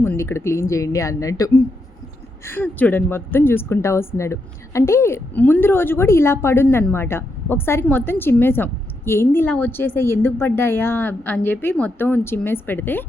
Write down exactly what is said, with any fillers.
ముందు ఇక్కడ క్లీన్ చేయండి అన్నట్టు. చూడండి మొత్తం చూసుకుంటా వస్తున్నాడు. అంటే ముందు రోజు కూడా ఇలా పడుందనమాట. ఒకసారికి మొత్తం చిమ్మేసాం. ఏంది ఇలా వచ్చేసాయి, ఎందుకు పడ్డాయా అని చెప్పి మొత్తం చిమ్మేసి పెడితే